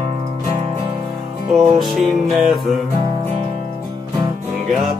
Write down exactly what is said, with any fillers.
Oh, she never got